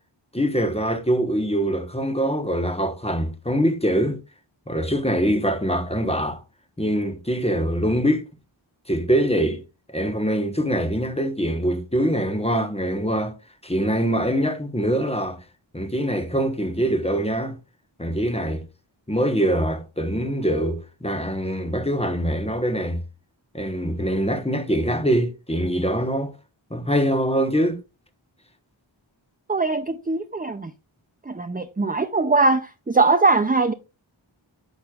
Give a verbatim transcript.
Chí phèo ta chú ý dù là không có gọi là học hành, không biết chữ, hoặc là suốt ngày đi vạch mặt ăn vạ, nhưng Chí phèo luôn biết sự tế nhị. Em không nên suốt ngày cứ nhắc đến chuyện buổi chuối ngày hôm qua, ngày hôm qua. Chuyện này mà em nhắc nữa là thằng Chí này không kiềm chế được đâu nhá. Thằng Chí này mới vừa tỉnh rượu, đang ăn bát cháo hành mà em nói đây này. Em nên nhắc nhắc chuyện khác đi, chuyện gì đó nó, nó hay ho hơn chứ. Ôi anh cái Chí phèo này, thật là mệt mỏi. Hôm qua rõ ràng hai